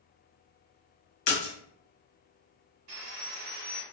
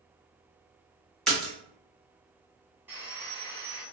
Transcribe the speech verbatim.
(no speech)